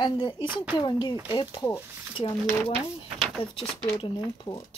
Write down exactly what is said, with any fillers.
And isn't there a new airport down your way? They've just built an airport.